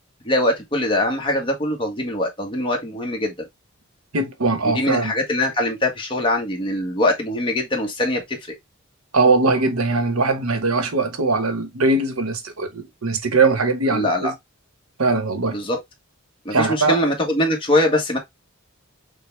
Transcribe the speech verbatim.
بتلاقي وقت لكل ده، أهم حاجة في ده كله تنظيم الوقت، تنظيم الوقت مهم جدًا. أكيد طبعًا آه ودي من فعلًا. الحاجات اللي أنا اتعلمتها في الشغل عندي، إن الوقت مهم جدًا والثانية بتفرق. آه والله جدًا، يعني الواحد ما يضيّعش وقته على الreels والإنست وال والإنستجرام والحاجات دي على ال لأ، لأ. فعلًا والله. بالضبط. ما فيش يعني مشكلة فعلًا لمّا تاخد منك شوية بس ما